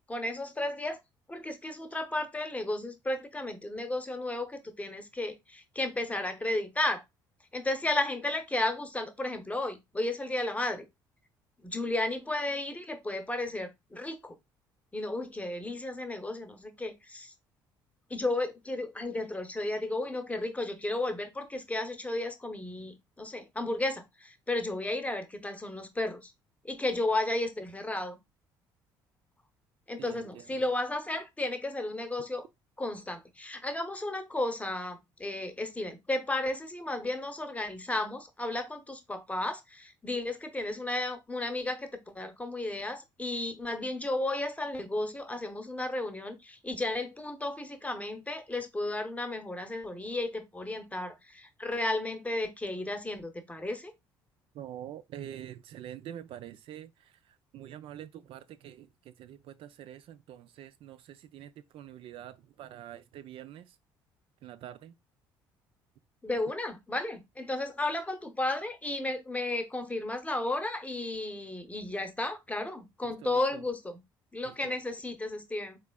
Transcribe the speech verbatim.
con esos tres días, porque es que es otra parte del negocio, es prácticamente un negocio nuevo que tú tienes que, que empezar a acreditar. Entonces, si a la gente le queda gustando, por ejemplo, hoy, hoy es el Día de la Madre, Giuliani puede ir y le puede parecer rico, y no, uy, qué delicia ese negocio, no sé qué, y yo quiero, ay, dentro de ocho días digo, uy, no, qué rico, yo quiero volver porque es que hace ocho días comí, no sé, hamburguesa, pero yo voy a ir a ver qué tal son los perros, y que yo vaya y esté cerrado. Entonces, no, si lo vas a hacer, tiene que ser un negocio constante. Hagamos una cosa, eh, Steven, ¿te parece si más bien nos organizamos? Habla con tus papás, diles que tienes una, una amiga que te puede dar como ideas y más bien yo voy hasta el negocio, hacemos una reunión y ya en el punto físicamente les puedo dar una mejor asesoría y te puedo orientar realmente de qué ir haciendo, ¿te parece? No, eh, excelente, me parece muy amable de tu parte que, que estés dispuesta a hacer eso. Entonces, no sé si tienes disponibilidad para este viernes en la tarde. De una, ¿vale? Entonces habla con tu padre y me, me confirmas la hora y, y ya está, claro, con Listo, todo el listo, gusto. Lo que listo. necesites, Steven.